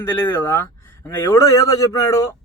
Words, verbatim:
తెలియదు కదా. ఇంకా ఎవడో ఏదో చెప్పినాడు,